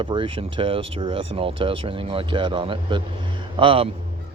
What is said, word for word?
separation test or ethanol test or anything like that on it, but um,